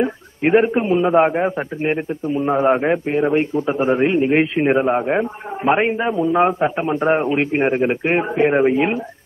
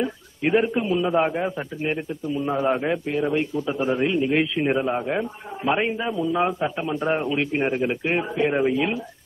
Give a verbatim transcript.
இதற்கு முன்னதாக சற்று நேரத்திற்கு முன்னதாக பேரவை கூட்டத்தொடரில் நிகழ்ச்சி நிரலாக மறைந்த முன்னாள் சட்டமன்ற உறுப்பினர்களுக்கு பேரவையில்